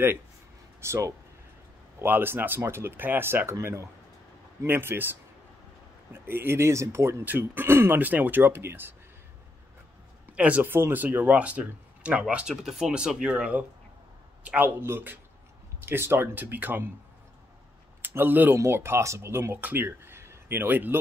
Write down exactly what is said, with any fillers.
day. So while it's not smart to look past Sacramento, Memphis, it is important to understand what you're up against. As a fullness of your roster, not roster, but the fullness of your uh, outlook is starting to become a little more possible, a little more clear. You know, it looks